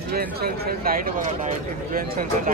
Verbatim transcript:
इन्फ्लुएन्सरचं diet बघा, diet इन्फ्लुएन्सरचं